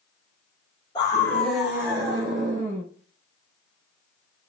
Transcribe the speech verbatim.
(no speech)